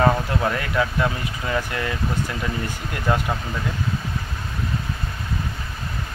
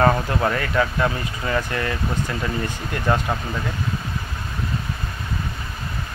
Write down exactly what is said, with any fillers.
হতে পারে। এটা একটা আমি স্টুডেন্টের কাছে কোশ্চেনটা নিয়েছি, জাস্ট আপনাদেরকে